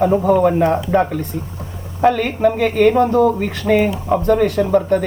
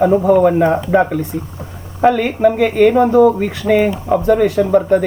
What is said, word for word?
ಅನುಭವವನ್ನು ದಾಖಲಿಸಿ. ಅಲ್ಲಿ ನಮಗೆ ಏನೊಂದು ವೀಕ್ಷಣೆ ಅಬ್ಸರ್ವೇಷನ್ ಬರ್ತದೆ